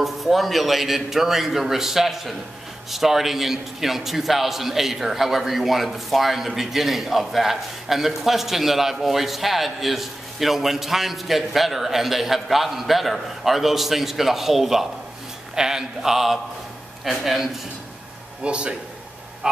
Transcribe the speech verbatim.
were formulated during the recession, starting in you know, two thousand eight, or however you want to define the beginning of that. And the question that I've always had is, you know, when times get better, and they have gotten better, are those things going to hold up? And, uh, and, and we'll see.